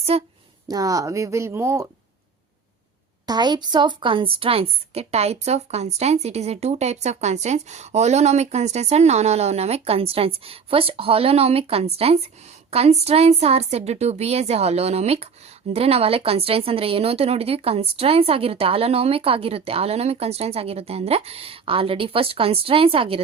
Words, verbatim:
uh, we will move types of constraints. Okay, types of constraints. It is a two types of constraints, holonomic constraints and non-holonomic constraints. First, holonomic constraints. Constraints are said to be as a holonomic. ಅಂದ್ರೆ ನಾವಲ್ಲೇ constraints ಅಂದ್ರೆ ಏನು ಅಂತ ನೋಡಿದ್ವಿ. Constraints ಆಗಿರುತ್ತೆ, ಹಾಲೋನಾಮಿಕ್ ಆಗಿರುತ್ತೆ. ಹಾಲೋನಾಮಿಕ್ constraints ಆಗಿರುತ್ತೆ ಅಂದ್ರೆ already first constraints ಆಗಿರುತ್ತೆ.